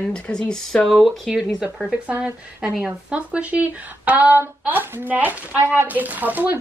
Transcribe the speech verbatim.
because he's so cute. He's the perfect size and he is so squishy. Um, up next, I have a couple of